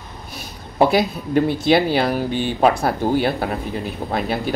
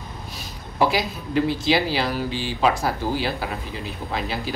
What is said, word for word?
Okey, demikian yang di part satu ya, karena video ni cukup panjang. Kita